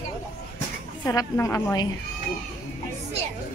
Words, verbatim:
Sarap ng amoy.